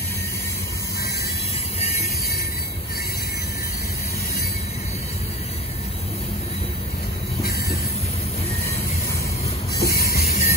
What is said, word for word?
(no speech)